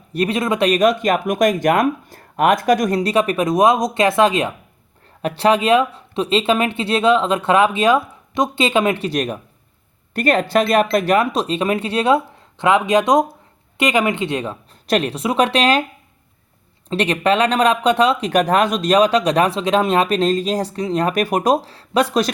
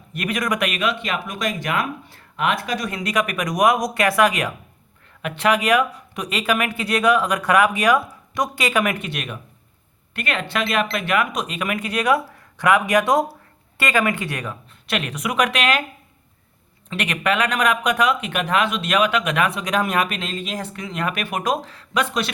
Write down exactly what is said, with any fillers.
ये भी ज़रूर बताइएगा कि आप लोग का एग्ज़ाम आज का जो हिंदी का पेपर हुआ वो कैसा गया। अच्छा गया तो ए कमेंट कीजिएगा, अगर ख़राब गया तो के कमेंट कीजिएगा। ठीक है, अच्छा गया आपका एग्ज़ाम तो ए कमेंट कीजिएगा, ख़राब गया तो के कमेंट कीजिएगा। चलिए तो शुरू करते हैं। देखिए पहला नंबर आपका था कि गद्यांश जो दिया हुआ था, गद्यांश वगैरह हम यहाँ पे नहीं लिए हैं स्क्रीन यहाँ पे फ़ोटो, बस क्वेश्चन